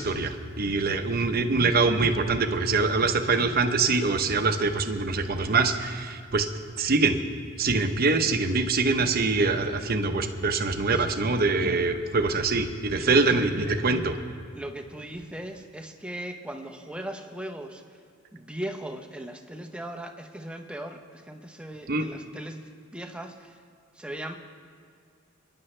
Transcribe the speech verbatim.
historia y le, un, un legado muy importante, porque si hablas de Final Fantasy o si hablas de pues, no sé cuántos más, pues siguen, siguen en pie, siguen, siguen así haciendo pues, versiones nuevas, ¿no? De juegos así, y de Zelda ni, ni te cuento. Lo que tú dices es que cuando juegas juegos viejos en las teles de ahora es que se ven peor, es que antes se ve, mm. en las teles viejas se veían